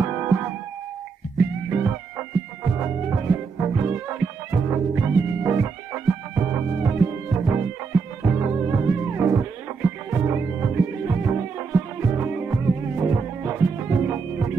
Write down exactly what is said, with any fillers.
(no speech)